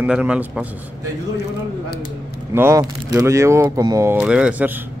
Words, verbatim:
Andar en malos pasos. ¿Te ayudo a llevarlo al, al...? No, yo lo llevo como debe de ser.